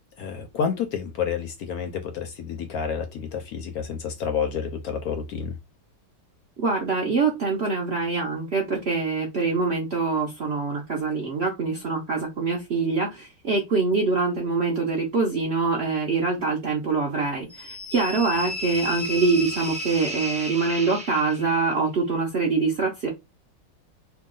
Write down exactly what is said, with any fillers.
Ehm, quanto tempo realisticamente potresti dedicare all'attività fisica senza stravolgere tutta la tua routine? Guarda, io tempo ne avrei anche perché per il momento sono una casalinga, quindi sono a casa con mia figlia e quindi durante il momento del riposino, ehm, in realtà il tempo lo avrei. Chiaro è che anche lì diciamo che, ehm, rimanendo a casa ho tutta una serie di distrazio